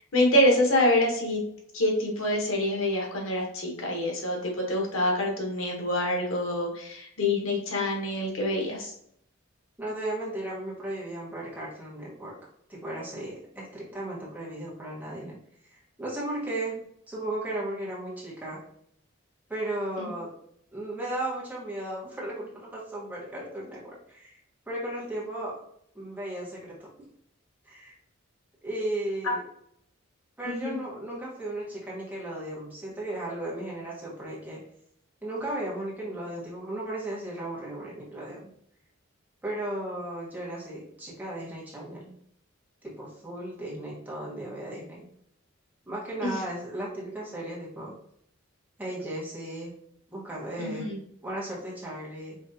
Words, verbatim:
Me interesa saber así qué tipo de series veías cuando eras chica y eso, tipo, ¿te gustaba Cartoon Network o Disney Channel? ¿Qué veías? No te voy a mentir, a mí me prohibían ver Cartoon Network. Tipo, era así, estrictamente prohibido para nadie. No sé por qué, supongo que era porque era muy chica, pero me daba mucho miedo por alguna razón ver Cartoon Network. Pero con el tiempo veía en secreto. Y, pero yo Ujú. no, nunca fui una chica Nickelodeon. Siento que es algo de mi generación por ahí que, que nunca veíamos Nickelodeon. Tipo, no parecía así, era aburrido ver Nickelodeon. Pero yo era así, chica Disney Channel. Tipo full Disney, todo el día veía Disney. Más que nada es las típicas series tipo Hey Jessie, Buscando de Ujú. Buena Suerte Charlie.